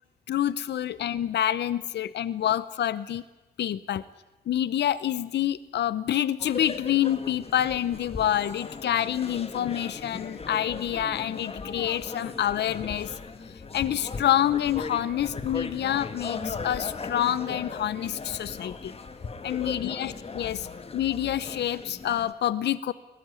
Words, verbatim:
truthful and balanced and work for the people. Media is the uh, bridge between people and the world. It carrying information, idea, and it creates some awareness. And strong and honest media makes a strong and honest society. And media, yes, media shapes uh, public